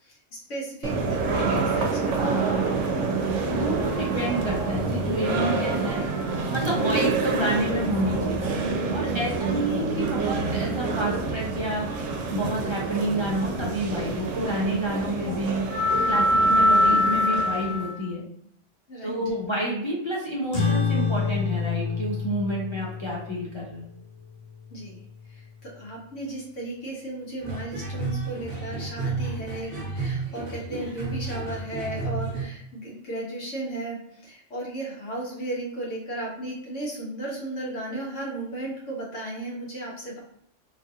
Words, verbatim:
Specific organization depend करता है situation कैसा है, मतलब वो एक तो गाने में होनी चाहिए। और ऐसा नहीं है कि बहुत ऐसा फास्ट ट्रैक या बहुत हैपनिंग गाना हो तभी वाइब हो, पुराने गानों में भी क्लासिकल मेलोडीज में भी वाइब होती है। राइट। तो वाइब भी प्लस इमोशंस इम्पोर्टेंट है, राइट, कि उस मोमेंट में आप क्या फील कर रहे हो। जी। तो आपने जिस तरीके से मुझे माइलस्टोन्स को लेकर शादी है और कहते हैं बेबी शावर है और ग ग्रेजुएशन है और ये हाउस वेयरिंग को लेकर आपने इतने सुंदर-सुंदर गाने और हर मोमेंट को बताए हैं, मुझे आपसे